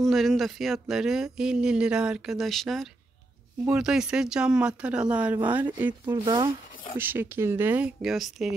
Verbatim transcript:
Bunların da fiyatları elli lira arkadaşlar. Burada ise cam mataralar var. Evet, burada bu şekilde göstereyim.